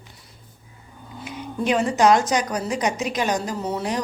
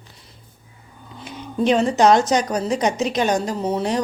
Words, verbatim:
இங்கே வந்து தால்ச்சாக்கு வந்து கத்திரிக்காயில் வந்து மூணு,